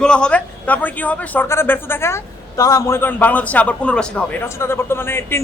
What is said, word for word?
এগুলো হবে, তারপরে কি হবে, সরকারের ব্যর্থ দেখায় তারা মনে করেন বাংলাদেশে আবার পুনর্বাসিত হবে। এটা হচ্ছে তাদের বর্তমানে